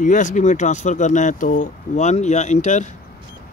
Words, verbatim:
USB में transfer करना है तो वन या इंटर